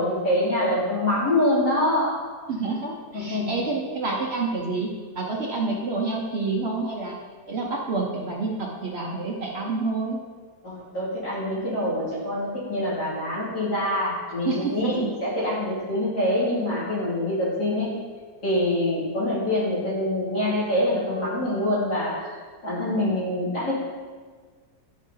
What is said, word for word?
Ừ, thế nhà là nó mắm luôn đó. Ê, thế, thế bà thích ăn kiểu gì? Bà có thích ăn mấy cái đồ healthy không? Hay là đấy là bắt buộc kiểu bà đi tập thì bà mới phải ăn thôi? Ờ, tôi thích ăn những cái đồ mà trẻ con thích như là gà rán, pizza, mì ý, sẽ thích ăn những thứ như thế. Nhưng mà khi mà mình đi tập gym ấy thì huấn luyện viên người ta nghe như thế là nó mắng mình luôn, và bản thân mình mình đã